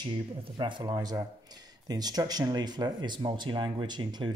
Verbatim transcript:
tube of the breathalyzer. The instruction leaflet is multi-language, including